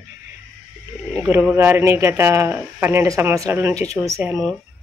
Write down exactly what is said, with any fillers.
గురువుగారిని గత పన్నెండు సంవత్సరాల నుంచి చూసాము.